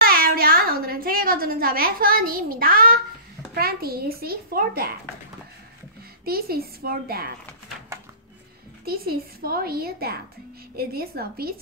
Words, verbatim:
Hello everyone, 오늘은 책 읽어주는 자매 소연이입니다. Friend, this is for dad. This is for dad. This is for you, dad. It is a beach